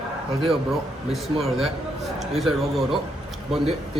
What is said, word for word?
ಅದೇ ಒಬ್ಬರು ಮಿಸ್ ಮಾಡಿದೆ ಈ ಸೈಡ್ ಹೋಗೋರು ಬಂದು